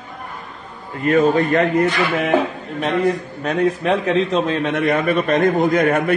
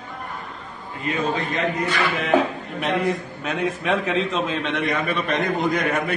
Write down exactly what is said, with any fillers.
ये हो गई यार। ये तो मैं मैंने ये मैंने ये स्मेल करी तो मैं मैंने रेहान भाई को पहले ही बोल दिया, रेहान भाई